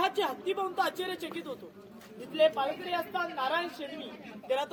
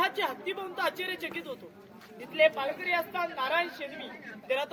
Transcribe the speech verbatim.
हत्तीभंत आश्चर्यचकित होतो. तिथले पालकरी असतात नारायण शेणवी, त्याला